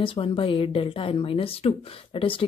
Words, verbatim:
minus one by eight delta n minus two. Let us take